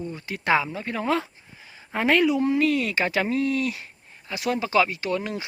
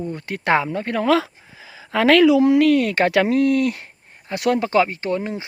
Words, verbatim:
ติดตามเนาะพี่น้องเนาะในหลุมนี่ก็จะมีส่วนประกอบอีกตัวหนึ่ง